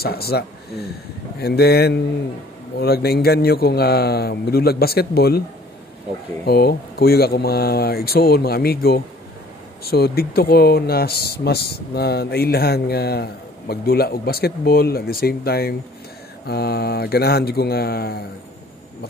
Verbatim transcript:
sa. Mm. And then murag nainganyo ko nga mudulag basketball. Okay. Oo, kuyog ako mga igsoon, mga amigo. So dito ko nas mas na nailahan nga magdula og basketball at the same time uh, ganahan jud ko nga